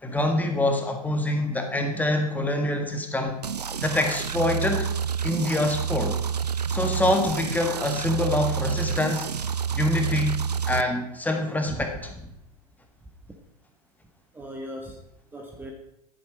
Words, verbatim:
Gandhi was opposing the entire colonial system that exploited India's coal. So salt became a symbol of resistance, unity, and self respect. Uh, yes, that's great.